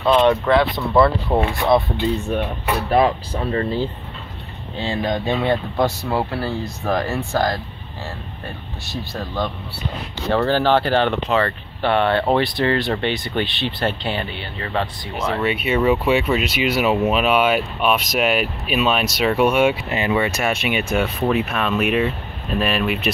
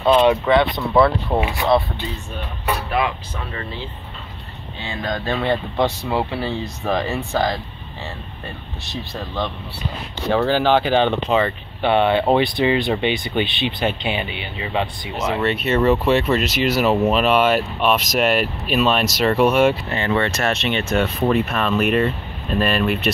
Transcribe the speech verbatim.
Uh, grab some barnacles off of these uh, the docks underneath, and uh, then we had to bust them open and use the inside, and they, the sheep's head love them. So yeah, we're gonna knock it out of the park. Uh, oysters are basically sheep's head candy, and you're about to see why. There's a rig here real quick. We're just using a one-aught offset inline circle hook, and we're attaching it to a forty pound leader, and then we've just